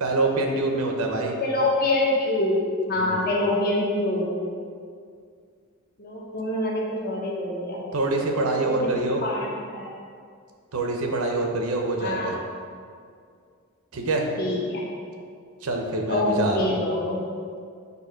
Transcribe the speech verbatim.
Fallopian tube में होता है भाई। Fallopian tube. हाँ हम्म। Fallopian tube. लोग मुंह में मैंने कुछ और ही बोल दिया। थोड़ी सी पढ़ाई और जिसमें करियो। पार्ट है। थोड़ी सी पढ़ाई और करियो, हो जाएगा। हाँ ठीक है। ठीक है। चल फिर मैं भी जा रहा ओके हूँ। ब्रो।